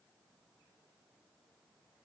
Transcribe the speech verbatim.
(no speech)